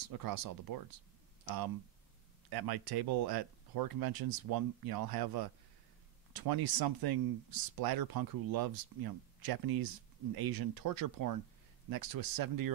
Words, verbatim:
across all the boards. Um, at my table at horror conventions, one, you know, I'll have a twenty something splatterpunk who loves, you know, Japanese and Asian torture porn next to a seventy year old